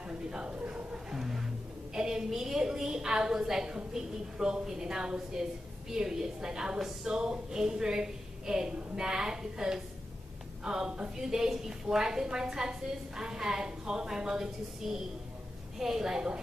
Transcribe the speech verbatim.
hundred dollars. Mm-hmm. And immediately I was like completely broken, and I was just furious. Like I was so angry and mad because um, a few days before I did my taxes, I had called my mother to see, hey, like, okay,